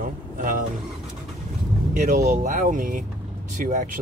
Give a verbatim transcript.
Um, it'll allow me to actually